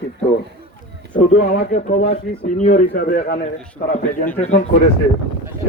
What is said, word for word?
শুধু আমাকে প্রবাসী সিনিয়র হিসাবে এখানে তারা প্রেজেন্টেশন করেছে।